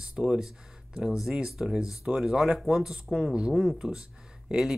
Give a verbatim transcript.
resistores, transistores, resistores. Olha quantos conjuntos ele